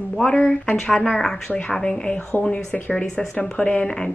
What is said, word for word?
water. And Chad and I are actually having a whole new security system put in and